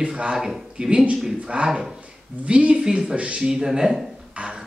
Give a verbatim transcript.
Frage, Gewinnspiel, Frage. Wie viele verschiedene